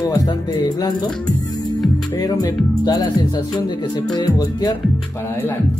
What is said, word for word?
Bastante blando, pero me da la sensación de que se puede voltear para adelante.